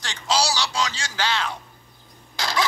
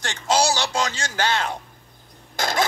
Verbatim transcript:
Stick all up on you now.